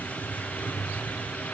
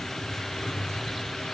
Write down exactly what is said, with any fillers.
(no speech)